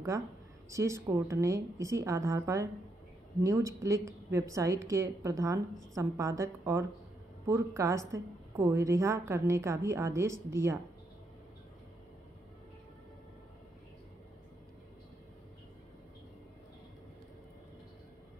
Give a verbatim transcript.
होगा। शीर्ष कोर्ट ने इसी आधार पर न्यूज़ क्लिक वेबसाइट के प्रधान संपादक और पुरकास्त को रिहा करने का भी आदेश दिया।